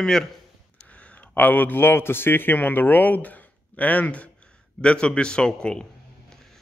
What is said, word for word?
I would love to see him on the road, and that would be so cool.